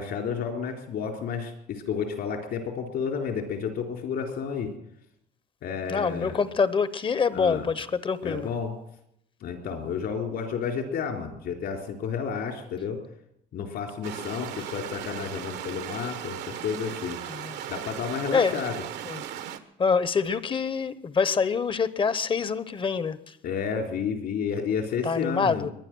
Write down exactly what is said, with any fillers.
baixado eu jogo no Xbox, mas isso que eu vou te falar que tem para computador também, depende da tua configuração aí. Não, meu computador aqui é bom, pode ficar É tranquilo. bom? Então, eu jogo, gosto de jogar G T A, mano. G T A V eu relaxo, entendeu? Não faço missão, fico só de sacanagem jogando pelo mapa, essas coisas assim. Dá pra dar uma É, relaxada. ah, e você viu que vai sair o G T A seis ano que vem, né? É, vi, vi. Ia ia ser Tá esse ano, animado? mano.